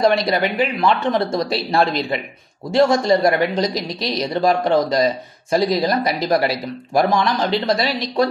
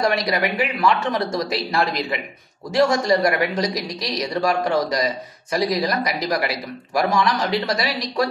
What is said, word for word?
கவனிக்கிற பெண்கள் மாற்று மருத்துவத்தை நாடுவீர்கள். உத்தியோகத்தில் இருக்கிற பெண்களுக்கு இன்னைக்கு எதிர்பார்க்கிற இந்த சலுகைகள்லாம் கண்டிப்பாக கிடைக்கும். வருமானம் அப்படின்னு பார்த்தீங்கன்னா இன்னைக்கு